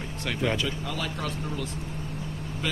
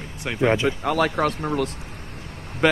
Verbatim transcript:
Same thing. Gotcha. But I like cross memberless